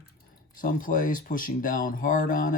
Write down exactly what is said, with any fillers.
Some plays pushing down hard on